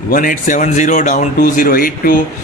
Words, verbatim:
one eight seven zero down two zero eight two.